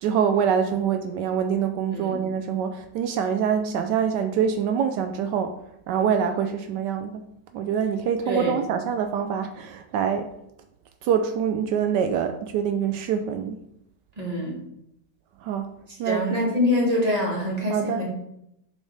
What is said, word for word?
之后未来的生活会怎么样，稳定的工作，稳定的生活。那你想一下，想象一下，你追寻了梦想之后，然后未来会是什么样的？我觉得你可以通过这种想象的方法来做出你觉得哪个决定更适合你。嗯，好，行，那今天就这样了，很开心。